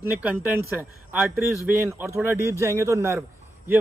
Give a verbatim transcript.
अपने कंटेंट्स हैं, arteries, when और थोड़ा डीप जाएंगे तो नर्व, ये